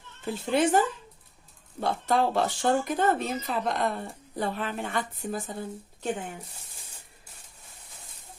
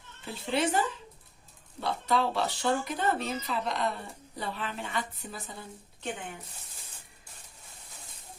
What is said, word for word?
في الفريزر بقطعه وبقشره كده، بينفع بقى لو هعمل عدس مثلا كده يعني.